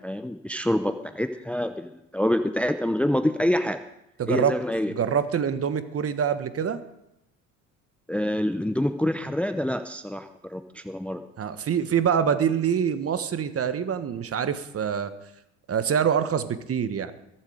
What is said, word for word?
فاهم، بالشوربه بتاعتها بالتوابل بتاعتها من غير ما اضيف اي حاجه. انت هي زي ما جربت هي كده. جربت الاندومي الكوري ده قبل كده؟ آه، الاندومي الكوري الحراق ده لا الصراحه ما جربتش ولا مره. ها، في في بقى بديل ليه مصري تقريبا، مش عارف، آه، آه، سعره ارخص بكتير يعني.